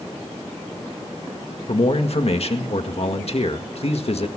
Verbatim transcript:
For more information or to volunteer, please visit